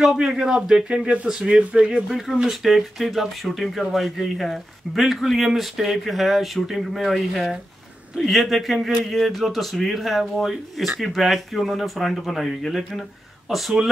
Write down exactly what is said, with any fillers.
अभी अगर आप देखेंगे तस्वीर पे, ये बिल्कुल मिस्टेक थी जब शूटिंग करवाई गई है, बिल्कुल ये मिस्टेक है शूटिंग में आई है। तो ये देखेंगे ये जो तस्वीर है वो इसकी बैक की उन्होंने फ्रंट बनाई हुई है, लेकिन असूल